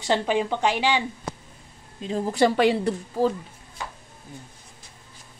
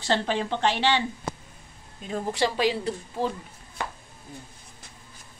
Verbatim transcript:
Binubuksan pa yung pakainan. Binubuksan pa yung dog food.